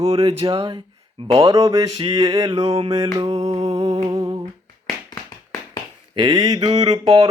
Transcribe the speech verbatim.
করে যায় বড় বেশি এলোমেলো এই দূর পর